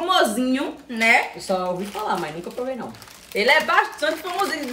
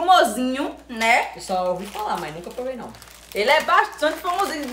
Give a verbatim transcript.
famosinho, né? Eu só ouvi falar, mas nunca provei não. Ele é bastante famosinho.